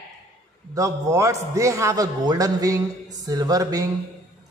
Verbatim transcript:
The words, they have a golden wing, silver wing,